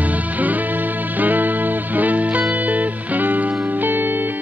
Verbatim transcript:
(no speech)